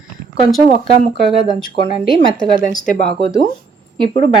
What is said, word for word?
కొంచెం ఒక్క ముక్కగా దంచుకోనండి, మెత్తగా దంచితే బాగోదు. ఇప్పుడు